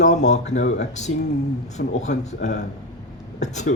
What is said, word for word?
daar maak nou, ek sien vanoggend 'n uh,